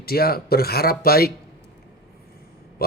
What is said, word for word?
dia berharap baik